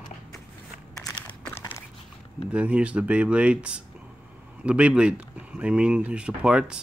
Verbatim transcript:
Then here's the Beyblades. The Beyblade, I mean, here's the parts.